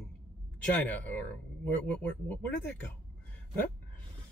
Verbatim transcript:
China, or where, where, where, where did that go? Huh?